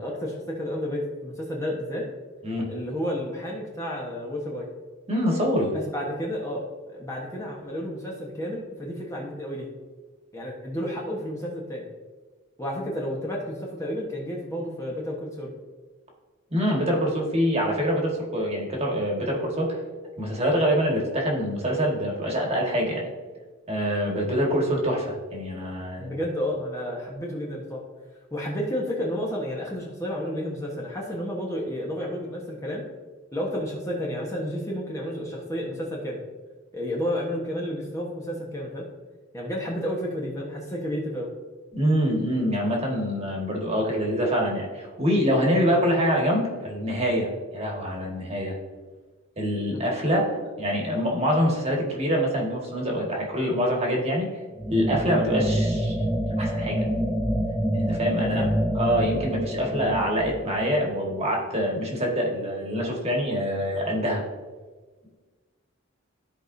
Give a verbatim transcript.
انا اكتر شخصيه كانت اندر ريتد في المسلسل ده بالذات امم اللي هو المحامي بتاع والتر وايت. امم تصور بس بعد كده اه بعد كده عملوا له مسلسل كامل، فدي فكره عجبتني قوي ليه، يعني ادوا له حقه في المسلسل التاني. وعلى فكره لو تابعت كريستوفر تقريبا كان جاي في برضه في بيتر كول سول. امم بيتر كورسول فيه على فكره بيتر سول يعني كده بيتر كورسول. المسلسلات غالبا اللي بتتاخد من المسلسل ما بتبقاش اتقل حاجه يعني. آه بس بيتر كورسول تحفه يعني انا. بجد اه انا حبيته جدا بصراحه، وحبيت كده الفكره ان هو اصلا يعني اخدوا شخصيه وعملوا ليها مسلسل. حاسس ان هم برضه يقدروا يعملوا نفس الكلام لو اكتر من شخصيه ثانيه، يعني مثلا جيسي ممكن يعملوا شخصيه مسلسل كامل، يقدروا يعملوا كمان لوجيستوف في مسلسل كامل، فاهم يعني؟ بجد حبيت قوي الفكره دي، فاهم؟ حاسسها كريتيف قوي. امم يعني عامه برضو اه كانت لذيذه فعلا يعني. ولو هنرمي بقى كل حاجه على جنب، النهايه يا لهوي على النهايه، القفله. يعني م- معظم المسلسلات الكبيره مثلا جيم اوف ثرونز كل معظم الحاجات دي يعني القفله ما بتبقاش احسن حاجه. انت فاهم انا اه يمكن ما فيش قفله علقت معايا وقعدت مش مصدق اللي انا شفته يعني آه، قدها.